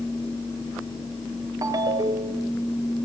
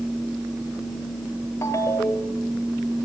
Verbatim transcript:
(no speech)